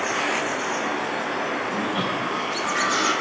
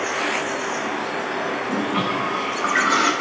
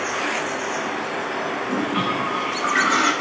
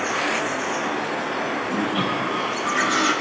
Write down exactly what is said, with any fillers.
(no speech)